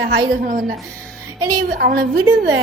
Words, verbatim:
Hi தான் சொல்ல வந்தேன். நீ அவனை விடுவேன்.